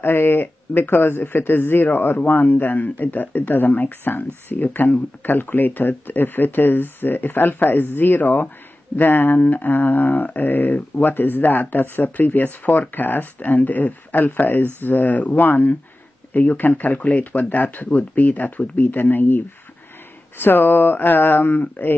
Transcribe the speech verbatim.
uh, because if it is zero or one, then it, it doesn't make sense. You can calculate it. If it is, if alpha is zero, then uh, uh, what is that? That's the previous forecast. And if alpha is uh, one, you can calculate what that would be. That would be the naive. So um,